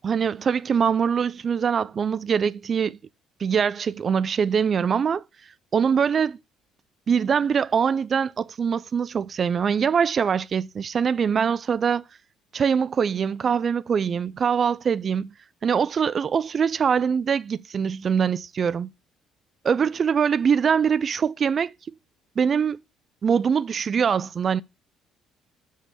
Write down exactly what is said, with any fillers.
Hani tabii ki mamurluğu üstümüzden atmamız gerektiği bir gerçek, ona bir şey demiyorum ama onun böyle birdenbire aniden atılmasını çok sevmiyorum. Hani yavaş yavaş geçsin. İşte ne bileyim, ben o sırada çayımı koyayım, kahvemi koyayım, kahvaltı edeyim. Hani o sıra, o süreç halinde gitsin üstümden istiyorum. Öbür türlü böyle birdenbire bir şok yemek benim modumu düşürüyor aslında. Hani